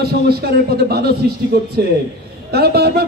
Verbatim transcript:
সংস্কারের পথে বাধা সৃষ্টি করছে। তারা বারবার